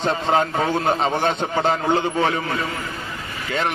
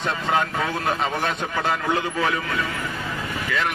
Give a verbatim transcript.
അവകാശപ്പെടാൻ പോകുന്ന അവകാശപ്പെടാനുള്ളത് പോലും കേരള